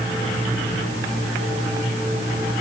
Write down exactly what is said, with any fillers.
(no speech)